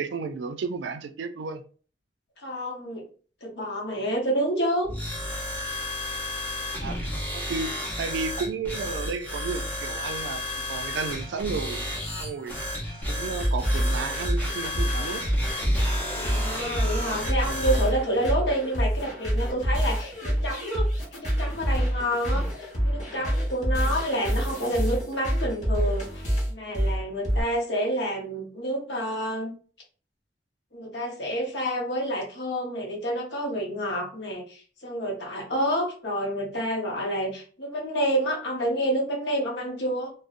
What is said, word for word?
Không mình nướng chứ không phải ăn trực tiếp luôn. Không, thịt bò mẹ phải nướng chứ. À, thì tại vì cũng ở đây có nhiều kiểu ăn là có người ta nướng sẵn rồi, xong rồi cũng có phần lá ăn khi không nấu ấy. À, vậy hả? Thế ông vô thử là thử lá lốt đi, nhưng mà cái đặc biệt nha, tôi thấy là nước chấm á, nước chấm ở đây ngon á. Cái nước chấm của nó là nó không phải là nước mắm bình thường, mà là người ta sẽ làm nước uh, người ta sẽ pha với lại thơm này để cho nó có vị ngọt nè, xong rồi tỏi ớt, rồi người ta gọi là nước mắm nêm á. Ông đã nghe nước mắm nêm ông ăn chưa?